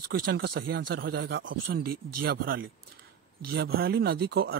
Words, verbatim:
इस क्वेश्चन का सही आंसर हो जाएगा ऑप्शन डी, जिया भराली। जिया भराली नदी को